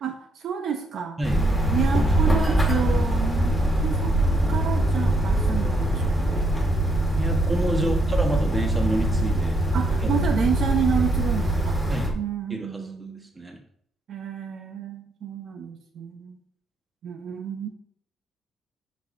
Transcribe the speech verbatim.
あ、そうですか。はい。都からじゃあバスなんでしょうかね。都城からまた電車乗り継いで。あ、また電車に乗り継ぐんですか。はい、う行けるはん。ずですね。へえ、そうなんですね。ふーん。